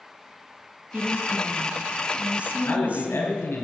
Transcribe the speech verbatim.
Curriculum. Uh, Syllabus.